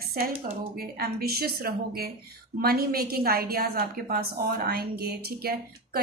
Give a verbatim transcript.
Excel करोगे, ambitious रहोगे, money making ideas आपके पास और आएंगे, ठीक है।